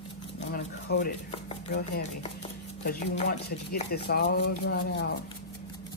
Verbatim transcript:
I'm gonna coat it real heavy because you want to get this all dried out.